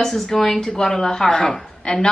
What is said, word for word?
else is going to Guadalajara, huh. and not